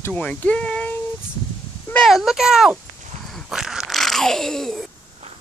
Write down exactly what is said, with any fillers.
Doing games. Man, look out!